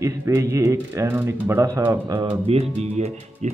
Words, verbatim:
इस पे ये एक इन्होंने एक बड़ा सा बेस दी हुई है।